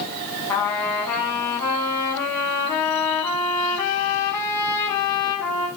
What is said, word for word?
(no speech)